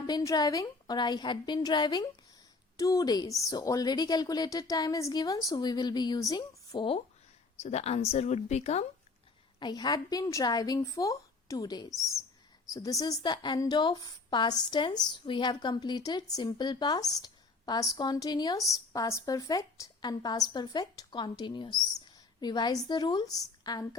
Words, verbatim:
been driving or I had been driving two days. So already calculated time is given, so we will be using for. So the answer would become I had been driving for two days. So this is the end of past tense. We have completed simple past, past continuous, past perfect and past perfect continuous. Revise the rules and